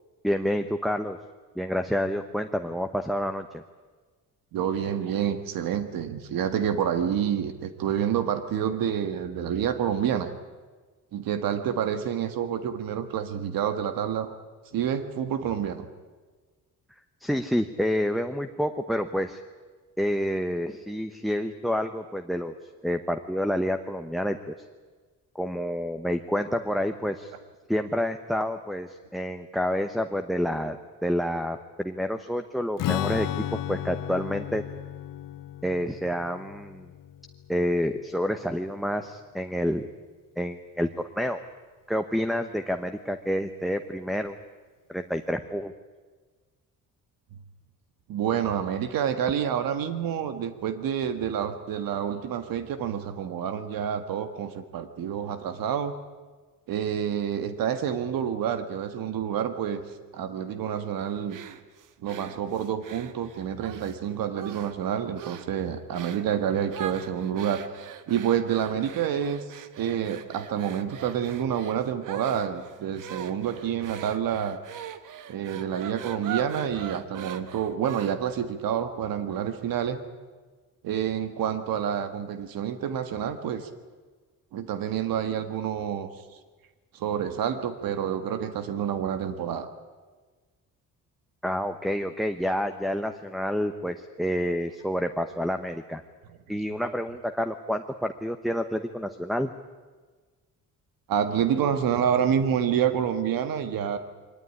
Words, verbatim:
Bien, bien. ¿Y tú, Carlos? Bien, gracias a Dios. Cuéntame, ¿cómo has pasado la noche? Yo bien, bien, excelente. Fíjate que por ahí estuve viendo partidos de, de la Liga Colombiana. ¿Y qué tal te parecen esos ocho primeros clasificados de la tabla? ¿Sí ves fútbol colombiano? Sí, sí, eh, veo muy poco, pero pues eh, sí, sí he visto algo pues de los eh, partidos de la Liga Colombiana y pues como me di cuenta por ahí, pues siempre han estado pues en cabeza pues de la de los primeros ocho, los mejores equipos pues que actualmente eh, se han eh, sobresalido más en el, en el torneo. ¿Qué opinas de que América que esté primero, treinta y tres puntos? Bueno, América de Cali ahora mismo, después de, de la, de la última fecha, cuando se acomodaron ya todos con sus partidos atrasados, eh, está de segundo lugar, que va de segundo lugar, pues Atlético Nacional lo pasó por dos puntos, tiene treinta y cinco Atlético Nacional, entonces América de Cali ahí quedó de segundo lugar. Y pues del América es, eh, hasta el momento está teniendo una buena temporada, el segundo aquí en la tabla eh, de la Liga Colombiana y hasta el momento, bueno, ya clasificado a los cuadrangulares finales. En cuanto a la competición internacional, pues está teniendo ahí algunos sobresaltos, pero yo creo que está haciendo una buena temporada. Ah, ok, ok, ya, ya el Nacional pues eh, sobrepasó al América. Y una pregunta, Carlos, ¿cuántos partidos tiene Atlético Nacional? Atlético Nacional ahora mismo en Liga Colombiana ya